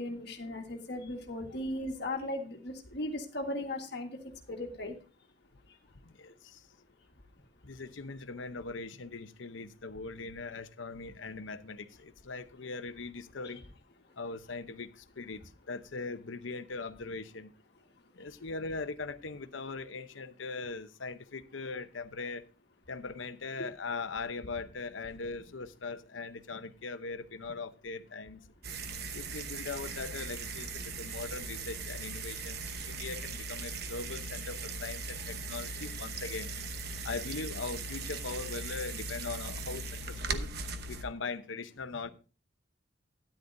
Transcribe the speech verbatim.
Mission, as I said before, these are like dis- rediscovering our scientific spirit, right? Yes. These achievements remind our ancient history leads the world in uh, astronomy and mathematics. It's like we are rediscovering our scientific spirits. That's a brilliant uh, observation. Yes, we are uh, reconnecting with our ancient uh, scientific uh, temper- temperament, uh, uh, Aryabhatta and uh, Surastras and Chanakya were pioneers of their times. If we build our that uh, legacies with the modern research and innovations, India can become a global center for science and technology once again. I believe our future power will uh, depend on uh, how successful we combine traditional knowledge